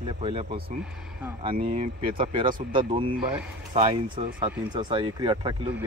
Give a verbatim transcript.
पहिल्यापासून आणि पेचा पेरा सुद्धा दोन बाय सहा इंच सात इंच असा एकरी अठरा किलो